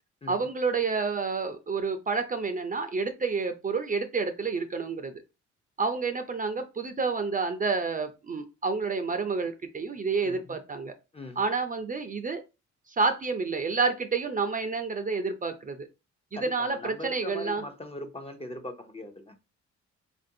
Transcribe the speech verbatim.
ம். அவங்களுடைய ஒரு பழக்கம் என்னன்னா, எடுத்த எ பொருள் எடுத்த இடத்துல இருக்கணுங்கிறது. அவங்க என்ன பண்ணாங்க, புதிதா வந்த அந்த ம் அவங்களுடைய மருமகள் கிட்டயும் இதையே ம். எதிர்பார்த்தாங்க. ம். ஆனா வந்து இது சாத்தியம் இல்ல. எல்லார்கிட்டயும் நம்ம என்னங்கிறத எதிர்பார்க்கிறது. இதனால கண்டிப்பாங்க. நம்ம இருக்கிற மாரி பிரச்சனைகள்லாம் மத்தவங்க இருப்பாங்கன்ட்டு எதிர்பார்க்க முடியாதுல்ல.